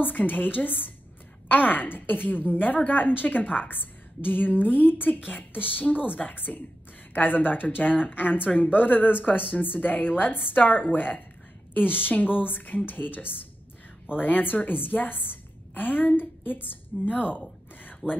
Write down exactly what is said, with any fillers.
is contagious? And if you've never gotten chickenpox, do you need to get the shingles vaccine? Guys, I'm Doctor Jen. I'm answering both of those questions today. Let's start with, is shingles contagious? Well, the answer is yes, and it's no. Let